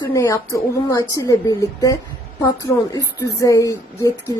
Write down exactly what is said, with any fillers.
üstüne yaptığı olumlu açıyla birlikte patron, üst düzey yetkili